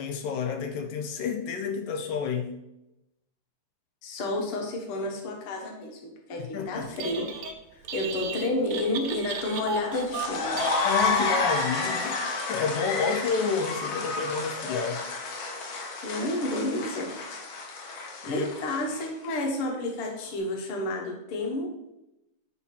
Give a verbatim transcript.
ensolarada que eu tenho certeza que tá sol aí. Sol só se for na sua casa mesmo. Aqui tá frio. Eu tô tremendo e ainda tô molhada de chuva. Ai, que maravilha. É bom, ó, que você tá pegando resfriado. Hum, delícia. Vem E cá, você conhece um aplicativo chamado Temo?